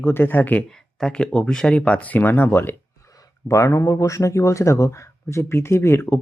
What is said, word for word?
এগোতে থাকে তাকে অভিসারী পাতসীমানা বলে। বারো নম্বর প্রশ্ন কি বলছে দেখো, বলছে পৃথিবীর